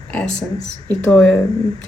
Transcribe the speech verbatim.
Essence. I to je